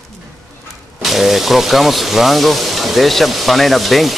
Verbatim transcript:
É, colocamos o frango, deixa a panela bem